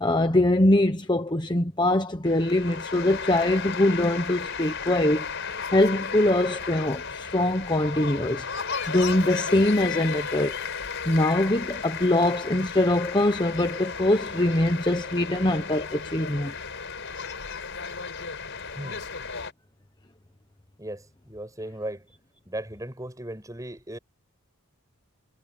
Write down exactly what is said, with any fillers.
uh, their needs for pushing past their limits. So the child who learns to stay quiet, helpful or strong, strong continues doing the same as an adult. Now with applause instead of concern, but the cost remains just hidden under achievement. Yes, you are saying right. That hidden cost eventually